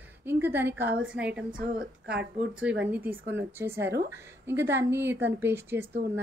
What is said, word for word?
ఇంకా దానికి కావాల్సిన ఐటమ్స్ కార్డ్బోర్డ్స్ ఇవన్నీ తీసుకొని వచ్చేసారు. ఇంకా దాన్ని తను పేస్ట్ చేస్తూ ఉన్నారు.